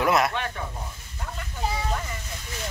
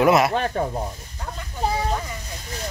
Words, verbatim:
lắm hả? Quá trời bò.